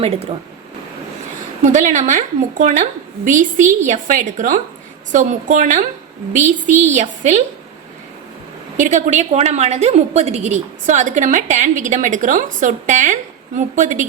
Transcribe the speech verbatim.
எடுக்கிறோம். முதல்ல நம்ம முக்கோணம் B C F எடுக்கிறோம். ஸோ முக்கோணம் B C F இல் இருக்கக்கூடிய கோணமானது முப்பது டிகிரி. ஸோ அதுக்கு நம்ம tan விகிதம் எடுக்கிறோம். ஸோ tan முப்பது டிகிரி